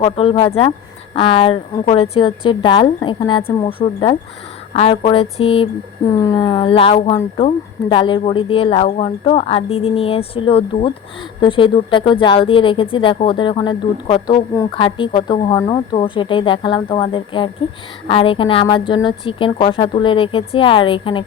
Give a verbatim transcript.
পটল ভাজা, আর করেছি হচ্ছে ডাল, এখানে আছে মসুর ডাল, আর করেছি লাউ ঘন্ট, ডালের বড়ি দিয়ে লাউ ঘন্ট। আর দিদি নিয়ে এসেছিলো দুধ, তো সেই দুধটাকেও জাল দিয়ে রেখেছি। দেখো ওদের ওখানে দুধ কত খাঁটি, কত ঘন, তো সেটাই দেখালাম তোমাদেরকে আর কি। আর এখানে আমার জন্য চিকেন কষা তুলে রেখেছি, আর এখানে